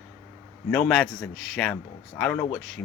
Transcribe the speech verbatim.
Nomads is in shambles. I don't know what she